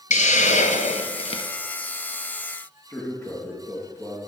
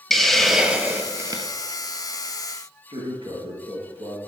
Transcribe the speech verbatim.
Sugar cutter, so